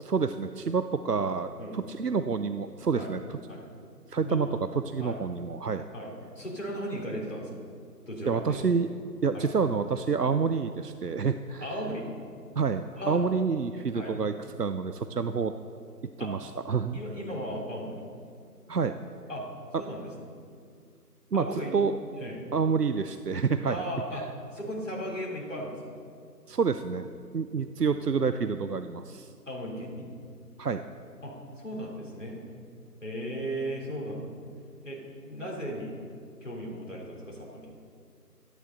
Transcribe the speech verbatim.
そうですね、千葉とかうん。栃木の方にも、そうですね、とちはい。埼玉とか栃木のはい。方にも、はい。いはい。そちらの方に行かれてたんですか？どちらや、かというと。私、いや、はい。実はあの、私、青森でして、青森。はい、青森あにフィールドがいくつかあるので、そちらの方行ってまあ、した。今今は青森？はい。あ、そうなんですね。あ、まあ、ずっ僕いとええ。青森でして、はい。ああ、あ、そこにサバゲーもいっぱいあるんですか？そうですね。みみっつよっつぐらいフィールドがあります。青森県に。はい。あ、そうなんですね。ええ、そうなんだ。え、なぜに興味を持たれたんですか、サバゲー。